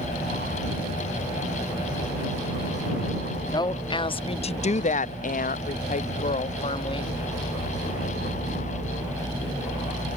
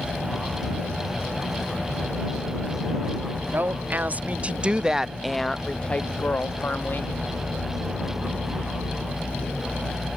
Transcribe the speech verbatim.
Don't ask me to do that, Aunt, replied the girl firmly.